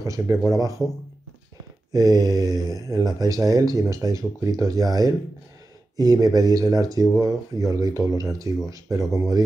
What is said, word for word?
siempre por abajo, eh, enlazáis a él si no estáis suscritos ya a él y me pedís el archivo y os doy todos los archivos, pero como digo,